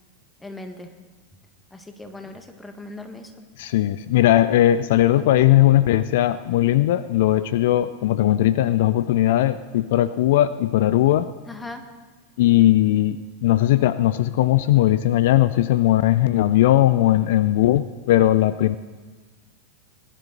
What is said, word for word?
en mente. Así que bueno, gracias por recomendarme eso. Sí, sí. Mira, eh, salir del país es una experiencia muy linda. Lo he hecho yo, como te comenté ahorita, en dos oportunidades. Fui para Cuba y para Aruba. Ajá. Y no sé si te- no sé si cómo se movilizan allá, no sé si se mueven en avión o en, en bus, pero la primera